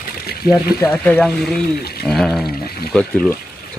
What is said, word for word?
biar tidak ada yang iri. Nah, muka dulu